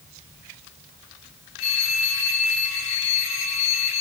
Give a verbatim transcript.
(no speech)